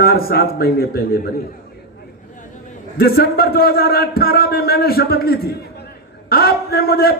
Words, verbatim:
सात महीने पहले बनी। दिसंबर दो हज़ार अठारह में मैंने शपथ ली थी, आपने मुझे